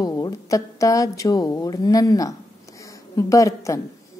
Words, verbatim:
जोड़ तत्ता जोड़ नन्ना बर्तन।